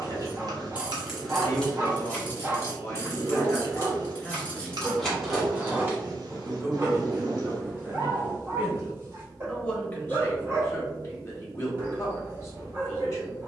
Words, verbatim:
No one can say for certainty that he will recover his position.